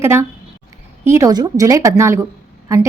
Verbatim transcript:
కదా. ఈరోజు జూలై పద్నాలుగు అంటే